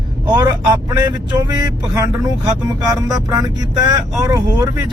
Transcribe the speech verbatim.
ਔਰ ਆਪਣੇ ਵਿੱਚੋਂ ਵੀ ਪਖੰਡ ਨੂੰ ਖਤਮ ਕਰਨ ਦਾ ਪ੍ਰਣ ਕੀਤਾ ਹੈ ਔਰ ਹੋਰ ਵੀ